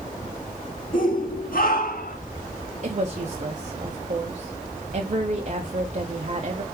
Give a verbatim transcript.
It was useless, of course. Every effort that he had ever